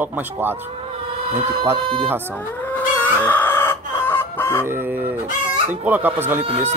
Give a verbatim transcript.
Coloco mais quatro. Entre quatro quilos de ração. Né? Porque tem que colocar para as galinhas comer.